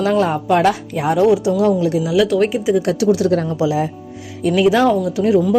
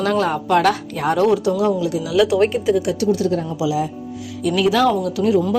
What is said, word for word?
சொன்னாங்களா, அப்பாடா யாரோ ஒருத்தவங்க அவங்களுக்கு நல்லா துவைக்கிறதுக்கு கற்றுக் கொடுத்துருக்குறாங்க போல. இன்னைக்கு தான் அவங்க துணி ரொம்ப